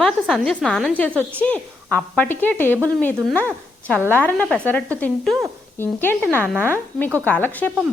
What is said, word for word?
తర్వాత సంధ్య స్నానం చేసి వచ్చి అప్పటికే టేబుల్ మీదున్న చల్లారిన పెసరట్టు తింటూ, ఇంకేంటి నాన్న మీకు కాలక్షేపం